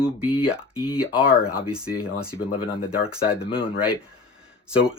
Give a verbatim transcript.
U B E R, obviously, unless you've been living on the dark side of the moon, right? So